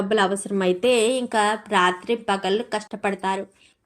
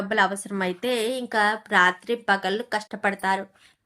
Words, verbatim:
డబ్బులు అవసరమైతే ఇంకా రాత్రి పగళ్ళు కష్టపడతారు.